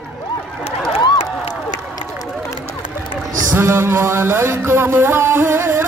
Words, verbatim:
Assalamualaikum warahmatullahi